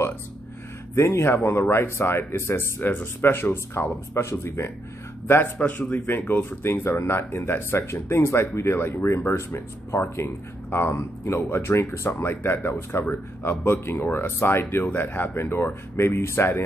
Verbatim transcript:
was. Then you have on the right side, it says there's a specials column, specials event. That specials event goes for things that are not in that section. Things like we did, like reimbursements, parking, um, you know, a drink or something like that that was covered, a booking or a side deal that happened, or maybe you sat in